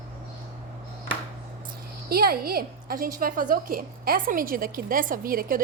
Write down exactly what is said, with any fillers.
E aí, a gente vai fazer o quê? Essa medida aqui dessa vira que eu